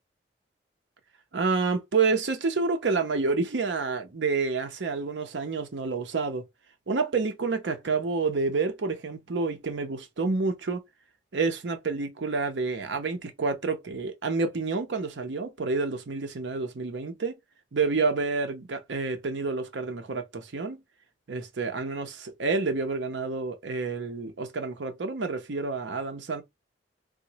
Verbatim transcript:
Ah, pues estoy seguro que la mayoría de hace algunos años no lo ha usado. Una película que acabo de ver, por ejemplo, y que me gustó mucho, es una película de A veinticuatro que, a mi opinión, cuando salió, por ahí del dos mil diecinueve-dos mil veinte, debió haber ga- eh, tenido el Oscar de Mejor Actuación. Este, al menos él debió haber ganado el Oscar a Mejor Actor. Me refiero a Adam Sandler.